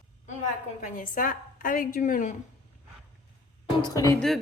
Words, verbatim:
On va accompagner ça avec du melon. Entre les deux